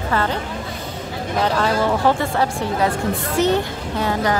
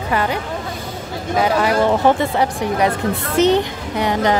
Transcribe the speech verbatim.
about it. But I will hold this up so you guys can see, and uh,